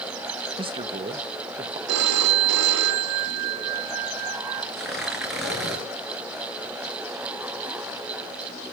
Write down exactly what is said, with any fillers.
Das wird wohl.